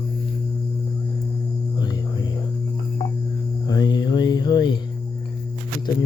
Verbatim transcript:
Hoy, hoy. Hoy, hoy, hoy. Dito